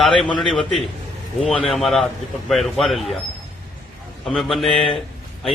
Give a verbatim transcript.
ચારેય મંડળી વતી હું અને અમારા દીપકભાઈ રૂપારેલિયા અમે બંને